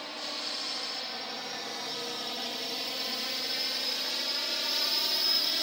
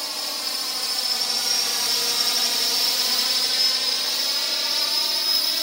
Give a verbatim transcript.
(no speech)